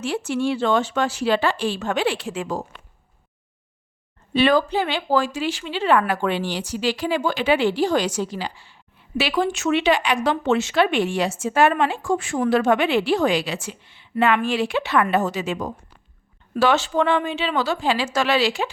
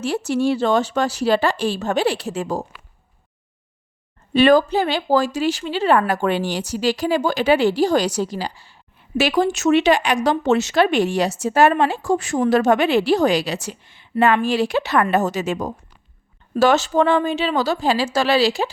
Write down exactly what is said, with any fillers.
দিয়ে চিনির রস বা শিরাটা এইভাবে রেখে দেব। লো ফ্লেমে পঁয়ত্রিশ মিনিট রান্না করে নিয়েছি। দেখে নেব এটা রেডি হয়েছে কিনা। দেখুন ছুরিটা একদম পরিষ্কার বেরিয়ে আসছে, তার মানে খুব সুন্দরভাবে রেডি হয়ে গেছে। নামিয়ে রেখে ঠান্ডা হতে দেব। দশ পনেরো মিনিটের মতো ফ্যানের তলায় রেখে